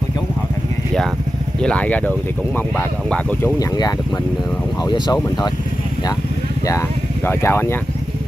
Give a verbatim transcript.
cô chú ủng hộ Thuận nha. Dạ. Với lại ra đường thì cũng mong bà ông bà cô chú nhận ra được mình, ủng hộ vé số mình thôi. Dạ. Dạ. Rồi chào anh nha.